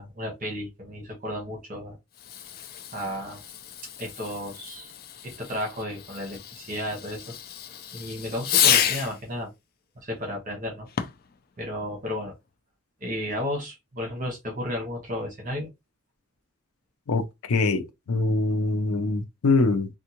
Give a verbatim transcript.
una peli que me hizo acordar mucho a, a estos, estos trabajos de, con la electricidad y todo eso. Y me causó curiosidad más que nada, no sé, para aprender, ¿no? Pero, pero bueno, eh, ¿a vos, por ejemplo, se te ocurre algún otro escenario? Ok. mm, hmm.